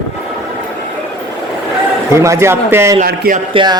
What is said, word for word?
ही माझी आत्या आहे, लाडकी आत्या.